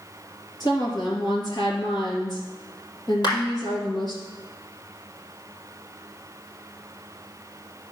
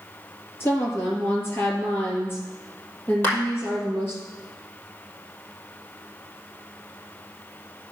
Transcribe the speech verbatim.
Some of them once had minds, and these are the most